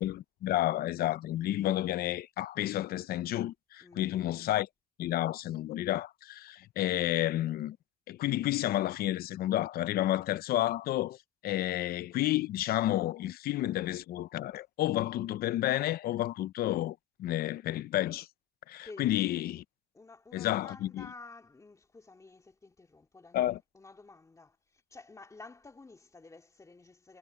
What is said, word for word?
Brava, esatto, lì quando viene appeso a testa in giù, quindi tu non Mhm. sai se morirà o se non morirà. Ehm, E, quindi qui siamo alla fine del secondo atto, arriviamo al terzo atto, e qui diciamo il film deve svoltare, o va tutto per bene o va tutto eh, per il peggio. Quindi, Quindi, una, una esatto, quindi, domanda, mm, scusami se ti interrompo, eh, Daniele, una domanda. Cioè, ma l'antagonista deve essere necessariamente